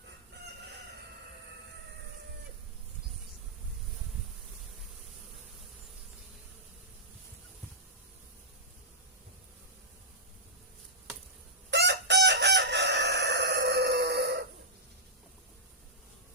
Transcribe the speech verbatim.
(no speech)